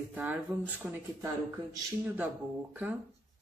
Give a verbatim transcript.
Vamos conectar o cantinho da boca